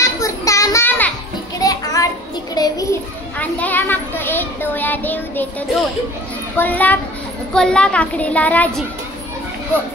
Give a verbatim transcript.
मामा इकडे आड तिकडे विहीर अंधाया मागतो एक डोळ्या देव देतो दोन कोल्हा कोल्हा काकडीला राजी